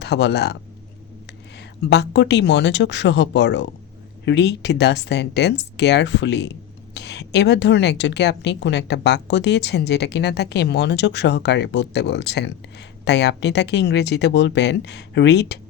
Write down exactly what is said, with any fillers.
কথা বলা। বাক্যটি মনোযোগ সহ পড়ো। Read the sentence carefully. এবার ধরুন একজনকে আপনি কোনো একটা বাক্য দিয়েছেন যেটা কিনা তাকে মনোযোগ সহকারে পড়তে বলছেন, তাই আপনি তাকে ইংরেজিতে বলবেন রিড